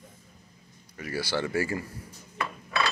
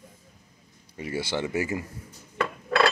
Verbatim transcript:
What'd you get, a side of bacon?